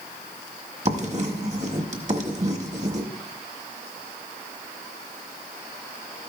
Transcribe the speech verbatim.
(no speech)